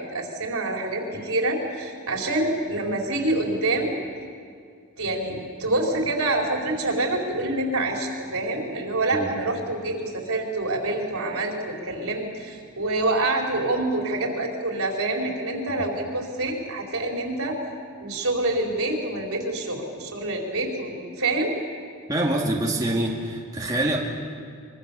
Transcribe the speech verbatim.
متقسمة على حاجات كتيرة، عشان لما تيجي قدام يعني تبص كده على فترة شبابك تقول ان انت عشت، فاهم؟ اللي هو لا مم. انا رحت وجيت وسافرت وقابلت وعملت واتكلمت ووقعت وقمت والحاجات بقى دي كلها، فاهم؟ لكن انت لو جيت بصيت هتلاقي ان انت من الشغل للبيت ومن البيت للشغل من الشغل للبيت و- فاهم؟ فاهم قصدي، بس يعني تخيلي